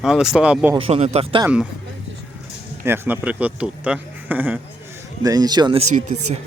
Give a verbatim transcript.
Але слава Богу, що не так темно, як, наприклад, тут, так? Де нічого не світиться.